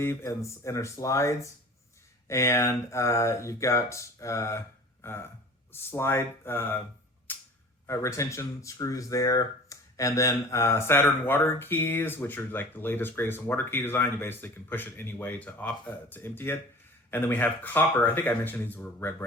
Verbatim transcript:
and inner slides. And uh, you've got uh, uh, slide uh, uh, retention screws there. And then uh, Saturn water keys, which are like the latest, greatest in water key design. You basically can push it any way to off uh, to empty it. And then we have copper. I think I mentioned these were red